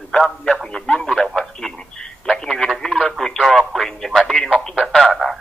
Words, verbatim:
Zambia kwenye dimbwi la umaskini, lakini vile vile kuitoa kwenye madeni makubwa sana